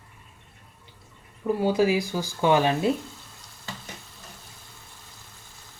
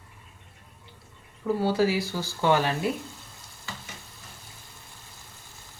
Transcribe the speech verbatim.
ఇప్పుడు మూత తీసి చూసుకోవాలండి.